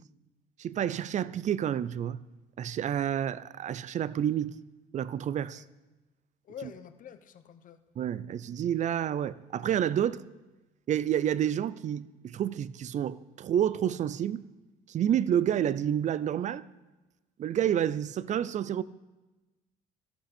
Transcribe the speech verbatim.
Je sais pas, il cherchait à piquer quand même, tu vois, à, ch- à- à chercher la polémique ou la controverse. Et tu- Ouais, il y en a plein qui sont comme ça. ouais, et tu dis là, ouais. Après, il y en a d'autres. Il y, a il y a- il y a des gens qui, je trouve, qui, qui sont trop, trop sensibles, qui limite le gars, il a dit une blague normale, mais le gars, il va se- quand même se sentir